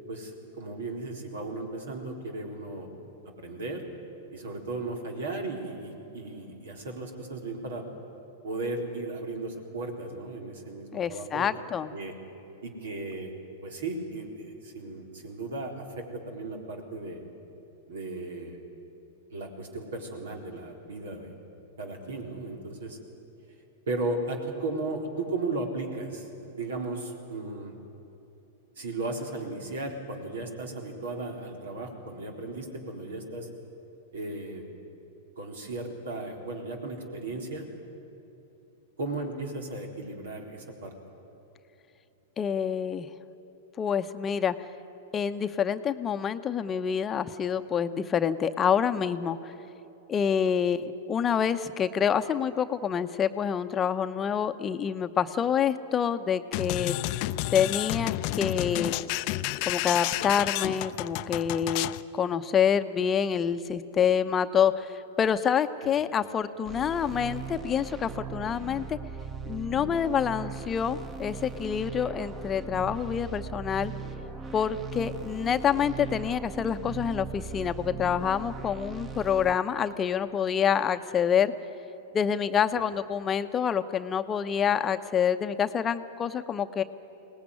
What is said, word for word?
pues, como bien dices, si va uno empezando, quiere uno aprender y sobre todo no fallar y, y, y hacer las cosas bien para poder ir abriéndose puertas, ¿no? En ese mismo trabajo y Exacto. que, y que pues sí, y- y sin, sin duda afecta también la parte de, de la cuestión personal de la vida de cada quien, ¿no? Entonces, pero aquí, ¿cómo, tú cómo lo aplicas? Digamos, mm, si lo haces al iniciar, cuando ya estás habituada al trabajo, cuando ya aprendiste, cuando ya estás eh, con cierta, bueno, ya con experiencia, ¿cómo empiezas a equilibrar esa parte? Eh, pues mira, en diferentes momentos de mi vida ha sido pues diferente. Ahora mismo, eh, una vez que creo, hace muy poco comencé pues en un trabajo nuevo y, y me pasó esto de que tenía que como que adaptarme, como que conocer bien el sistema, todo. Pero ¿sabes qué? Afortunadamente, pienso que afortunadamente no me desbalanceó ese equilibrio entre trabajo y vida personal porque netamente tenía que hacer las cosas en la oficina, porque trabajábamos con un programa al que yo no podía acceder desde mi casa con documentos a los que no podía acceder de mi casa. Eran cosas como que